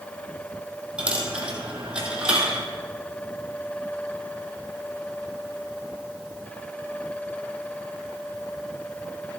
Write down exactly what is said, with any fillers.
(no speech)